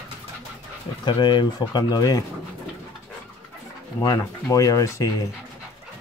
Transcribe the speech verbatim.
Estaré enfocando bien. Bueno, voy a ver si